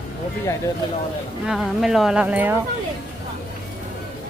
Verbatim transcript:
โอ้พี่ใหญ่เดินไม่รอเลยอ่าไม่รอเราแล้ว